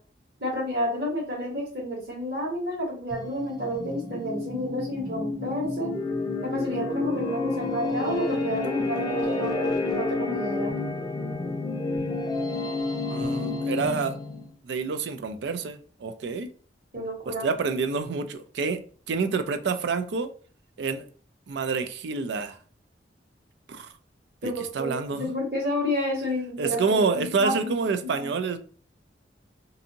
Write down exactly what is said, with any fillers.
La propiedad de los metales de extenderse en láminas, la propiedad de los metales de extenderse en hilo sin romperse, la facilidad de recogerlos de ser dañados, la propiedad de los metales de no, no tengo ni idea. Mm, era de hilo sin romperse. Ok. Qué Pues estoy locura. aprendiendo mucho. ¿Qué? ¿Quién interpreta a Franco en Madregilda? ¿De qué Pero, está ¿por, hablando? ¿por qué sabría eso? Ni Es siquiera como, esto va a ser como de español. es-